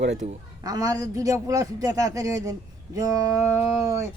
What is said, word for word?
করাই দেবো আমার দুইটা পোলা সুতে তাড়াতাড়ি হয়ে দেন জয়